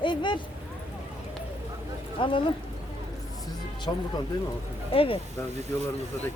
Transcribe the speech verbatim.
El ver. Alalım. Siz Çamlı'dan değil mi hanımefendi? Evet. Ben videolarınızda denk